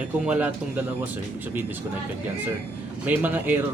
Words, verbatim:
Kung wala itong dalawa sir, ibig sabihin disconnected yan sir. May mga error